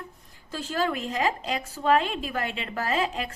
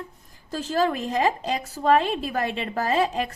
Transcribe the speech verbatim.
So here we have xy divided by x